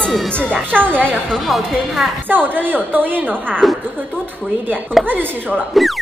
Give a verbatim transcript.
紧致感，上脸也很好推开。像我这里有痘印的话，我就会多涂一点，很快就吸收了。